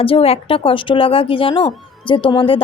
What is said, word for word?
আজও একটা কষ্ট লাগা কি জানো, যে তোমাদের